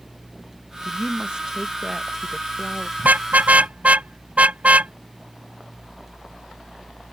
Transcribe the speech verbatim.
And you must take that to the flower pot.